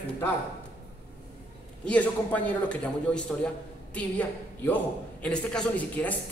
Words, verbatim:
refutado. Y eso, compañero, lo que llamo yo historia tibia. Y ojo, en este caso ni siquiera es